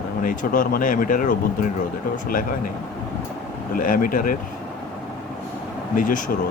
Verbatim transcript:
মানে এই ছোটো আর মানে অ্যামিটারের অভ্যন্তরীণ রোধ, এটা অবশ্য লেখা হয় নাই, তাহলে অ্যামিটারের নিজস্ব রোধ